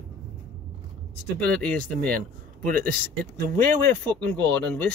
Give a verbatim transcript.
Stability is the main. But at this, it, the way we're fucking going and we're